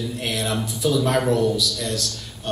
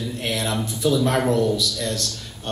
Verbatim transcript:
and I'm fulfilling my roles as